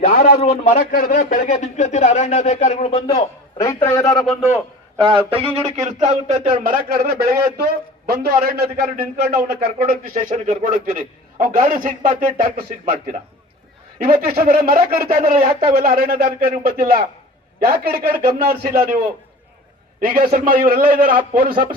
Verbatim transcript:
ಯಾರಾದ್ರೂ ಒಂದು ಮರ ಕಡಿದ್ರೆ ಬೆಳಗ್ಗೆ ನಿಂತ್ಕೊತೀರ ಅರಣ್ಯಾಧಿಕಾರಿಗಳು ಬಂದು, ರೈತರ ಏನಾರು ಬಂದು ತೆಂಗಿನ ಗಿಡಕ್ಕೆ ಇರ್ತಾ ಆಗುತ್ತೆ ಅಂತ ಹೇಳಿ ಮರ ಕಡಿದ್ರೆ ಬೆಳಗ್ಗೆ ಎದ್ದು ಬಂದು ಅರಣ್ಯಾಧಿಕಾರಿ ನಿಂತ್ಕೊಂಡು ಅವನ್ನ ಕರ್ಕೊಂಡು ಹೋಗ್ತೀವಿ, ಸ್ಟೇಷನ್ ಕರ್ಕೊಂಡು ಹೋಗ್ತೀರಿ. ಅವ್ನು ಗಾಡಿ ಸೀಟ್ ಮಾಡ್ತೀರಿ, ಟ್ರ್ಯಾಕ್ಟರ್ ಸೀಟ್ ಮಾಡ್ತೀರಾ. ಇವತ್ತಿಷ್ಟು ಬರ ಮರ ಕಡಿತಾ ಇದ್ರೆ ಯಾಕೆ ತಾವೆಲ್ಲ ಅರಣ್ಯಾಧಿಕಾರಿ ಬಂದಿಲ್ಲ? ಯಾಕೆ ಕಡೆ ಗಮನ ಹರಿಸಿಲ್ಲ ನೀವು? ಈಗ ಸ್ವಲ್ಪ ಇವರೆಲ್ಲ ಇದ್ದಾರೆ, ಪೊಲೀಸ್